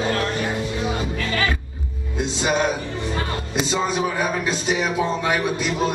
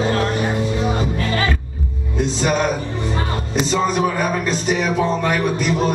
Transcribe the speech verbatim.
It's, uh, this song's about having to stay up all night with people